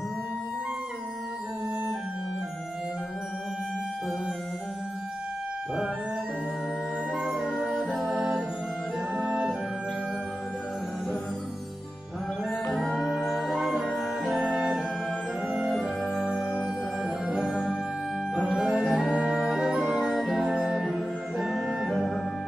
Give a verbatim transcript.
(no speech)